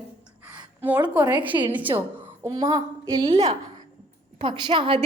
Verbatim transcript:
മോൾ കുറേ ക്ഷീണിച്ചോ? ഉമ്മ ഇല്ല, പക്ഷെ ആദ്യം